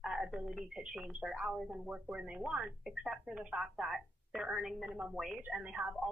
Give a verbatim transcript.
uh, ability to change their hours and work when they want, except for the fact that they're earning minimum wage and they have all